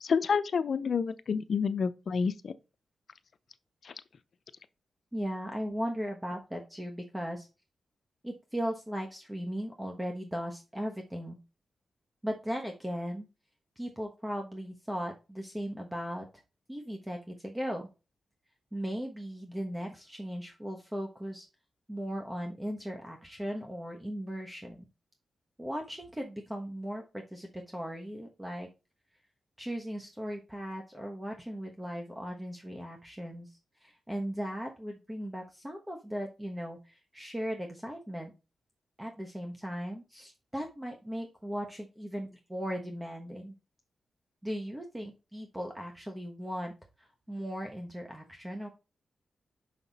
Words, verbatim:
Sometimes I wonder what could even replace it. Yeah, I wonder about that too because it feels like streaming already does everything. But then again, people probably thought the same about T V decades ago. Maybe the next change will focus more on interaction or immersion. Watching could become more participatory, like choosing story paths or watching with live audience reactions. And that would bring back some of that, you know, shared excitement. At the same time, that might make watching even more demanding. Do you think people actually want more interaction, or